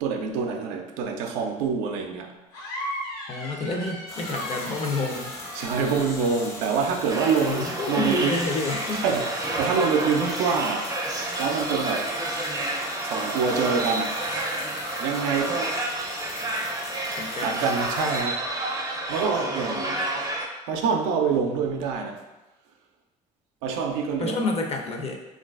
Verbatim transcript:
ตัวไหนเป็นตัวไหนตัวไหนตัวไหนจะครองตู้อะไรอย่างเงี้ยอ๋อมันจะเล่นไม่ไม่แข่งกันเพราะมันงงใช่เพราะมันงงแต่ว่าถ้าเกิดว่าลงลงแต่ถ้าเราลงพื้นที่กว้างแล้วมันเป็นแบบสองตัวเจอกันยังไงก็อาจจะใช่นะแล้วก็อย่างปลาช่อนก็เอาไปลงด้วยไม่ได้นะปลาช่อนพี่ก็ปลาช่อนมันจะกัดแล้วพี่